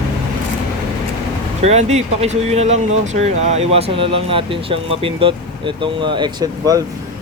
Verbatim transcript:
Sir Andy, pakisuyo na lang, no, sir. Uh, iwasan na lang natin siyang mapindot itong uh, exit valve.